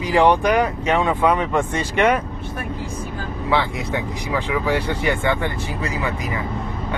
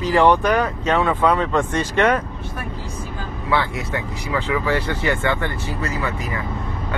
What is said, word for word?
Pilota, che ha una fame pazzesca. Stanchissima. Ma che stanchissima, solo per essersi alzata alle cinque di mattina.